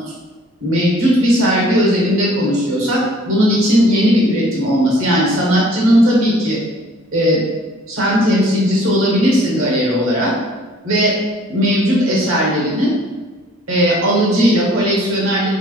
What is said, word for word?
Mevcut bir sergi özelinde konuşuyorsak, bunun için yeni bir üretim olması. Yani sanatçının tabii ki e, sen temsilcisi olabilirsin galeri olarak ve mevcut eserlerini e, alıcıyla, koleksiyonerle